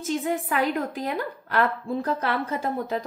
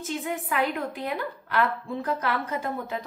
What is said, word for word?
चीजें साइड होती है ना, आप उनका काम खत्म होता है